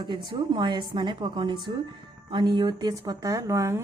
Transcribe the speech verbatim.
सकेको छु म यसमा नै पकाउने छु अनि यो तेजपत्ता ल्वाङ